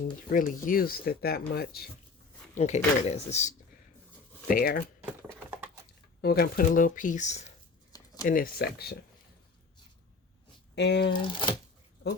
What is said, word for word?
really used it that much. Okay, there it is. It's there. And we're going to put a little piece in this section. And, oh,